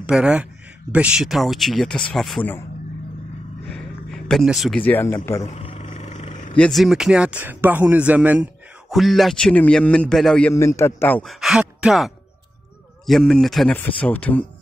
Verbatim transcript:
በረ በሽታዎች እየተስፋፉ ነው በእነሱ ጊዜ ያልነበሩ የዚህ ምክንያት በአሁኑ ዘመን ሁላችንም የምንበላው የምንጠጣው hatta የምንተነፍሰው